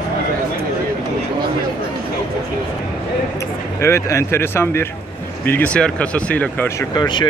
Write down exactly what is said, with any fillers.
Evet, enteresan bir bilgisayar kasasıyla karşı karşıya.